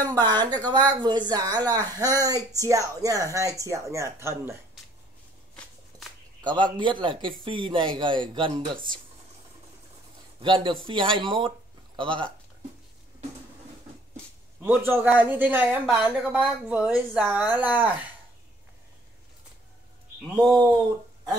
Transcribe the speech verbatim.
Em bán cho các bác với giá là hai triệu nha, hai triệu nha, thân này. Các bác biết là cái phi này gần được gần được phi hai mươi mốt các bác ạ. Một giò gà như thế này em bán cho các bác với giá là một